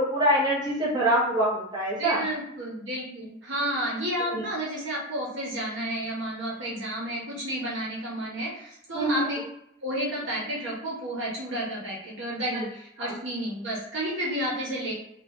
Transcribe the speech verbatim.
पूरा एनर्जी से भरा हुआ होता है, ऐसा? बिल्कुल, बिल्कुल। हाँ, ये आप जी। ना अगर जैसे आपको ऑफ़िस जाना है या मान लो आपका एग्ज़ाम है, कुछ नहीं बनाने का मन है, तो हुँ, आप एक हुँ। पोहे का पैकेट रखो, पोहा, चूड़ा का पैकेट और दही और अच्छा। चीनी बस, कहीं पे भी आप इसे ले